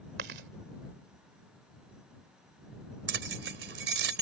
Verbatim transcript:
(no speech)